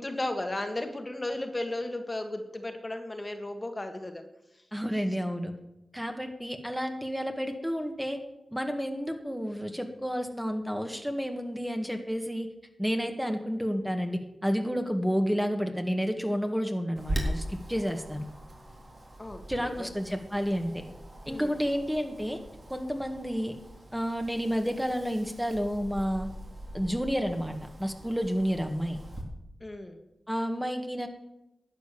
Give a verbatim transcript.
గుర్తుండవు గదా! అందరి పుట్టినరోజులు, పెళ్లి రోజులు ప గుర్తుపెట్టుకోవడానికి మనమేం రోబో కాదు గదా! అవునండి. అవును. కాబట్టి అలాంటివి అలా పెడుతూ ఉంటే మనం ఎందుకు చెప్పుకోవాల్సిన అంత అవసరం ఏముంది అని చెప్పేసి నేనైతే అనుకుంటూ ఉంటానండి. అది కూడా ఒక భోగిలాగా పెడతాను. నేనైతే చూడను కూడా చూడననమాట. అది స్కిప్ చేసేస్తాను. ఓకే. చిరాకొస్తది చెప్పాలి అంటే. ఇంకొకటి ఏంటి అంటే కొంతమంది ఆహ్, నేను ఈ మధ్య కాలంలో ఇన్‌స్టాలో మా జూనియర్ అనమాట. నా స్కూల్‌లో జూనియర్ ఆ అమ్మాయి. హ్మ్. ఆ అమ్మాయికి నా